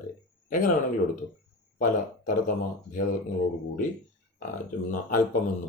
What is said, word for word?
എങ്ങനെ വേണമെങ്കിലും എടുത്തു. പല തരതമ ഭേദങ്ങളോടുകൂടി അല്പമെന്നും